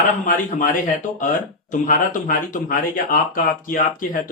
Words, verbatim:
हमारा हमारी हमारे है तो अर, तुम्हारा तुम्हारी तुम्हारे, या आपका आपकी आपके है तो